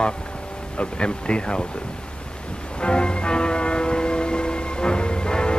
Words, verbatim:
block of empty houses.